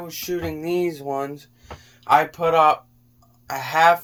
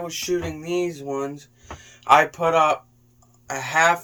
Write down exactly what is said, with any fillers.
shooting these ones, I put up a half